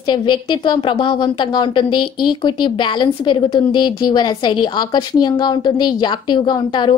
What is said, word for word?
వ్యక్తిత్వం ప్రభావవంతంగా ఉంటుంది, ఈక్విటీ బ్యాలెన్స్ పెరుగుతుంది, జీవన శైలి ఆకర్షణీయంగా ఉంటుంది, యాక్టివ్ గా ఉంటారు,